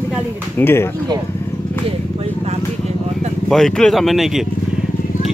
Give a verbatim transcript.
Nggih. Nggih, baik kami nggih ngoten. Baik lho sampeyan iki.